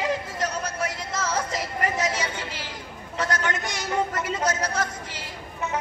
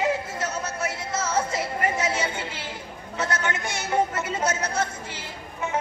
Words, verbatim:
ଜଗନ୍ନାଥ କହିଲେ ତ ସେଇଥିପାଇଁ ଚାଲି ଆସିଛି ମଜା କଣ କି ମୁଁ ପିକନିକ କରିବାକୁ ଆସିଛି।